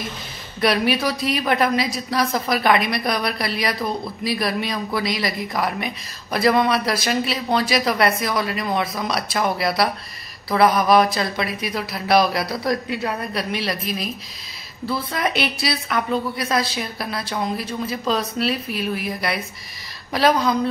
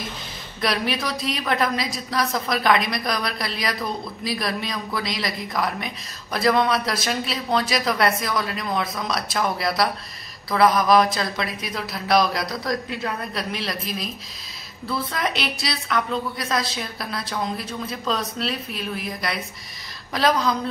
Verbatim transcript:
गर्मी तो थी बट हमने जितना सफ़र गाड़ी में कवर कर लिया तो उतनी गर्मी हमको नहीं लगी कार में। और जब हम वहाँ दर्शन के लिए पहुँचे तो वैसे ऑलरेडी मौसम अच्छा हो गया था, थोड़ा हवा चल पड़ी थी तो ठंडा हो गया था, तो इतनी ज़्यादा गर्मी लगी नहीं। दूसरा एक चीज़ आप लोगों के साथ शेयर करना चाहूँगी जो मुझे पर्सनली फील हुई है गाइस, मतलब हम